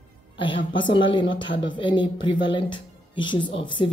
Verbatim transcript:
I have personally not heard of any prevalent issues of civic